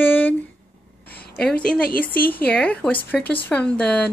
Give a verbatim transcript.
Everything that you see here was purchased from the